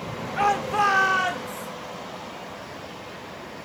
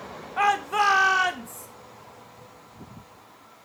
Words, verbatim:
Advance!